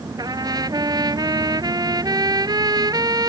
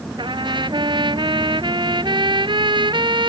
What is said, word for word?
(no speech)